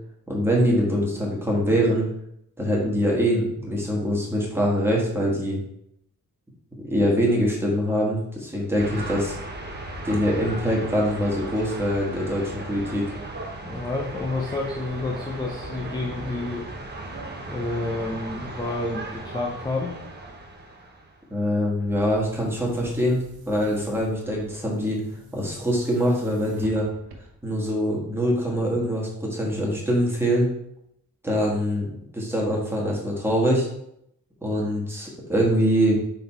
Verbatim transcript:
Und wenn die in den Bundestag gekommen wären, dann hätten die ja eh nicht so ein großes Mitspracherecht, weil die eher wenige Stimmen haben. Deswegen denke ich, dass der Impact gar nicht mal so groß wäre in der deutschen Politik. Ja, und was sagst du dazu, dass sie gegen die ähm, Wahl geklagt haben? Ähm, ja, ich kann es schon verstehen, weil vor allem ich denke, das haben die aus Frust gemacht, weil wenn dir nur so null, irgendwas Prozent an Stimmen fehlen, dann bist du am Anfang erstmal traurig und irgendwie